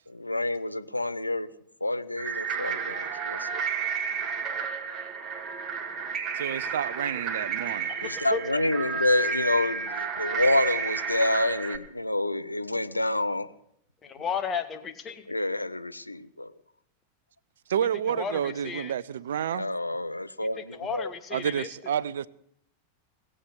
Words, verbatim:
Rain was upon the earth forty days. So it stopped raining that morning. What's the footprint? You know, the water was there, and you know, it, it went down. And the water had to recede. Yeah, it had to recede. So where the water, water go? Just went back to the ground. Uh, you think the water receded? Or did it? Or did it